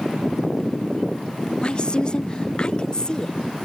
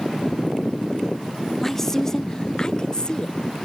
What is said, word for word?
Why, Susan, I could see it.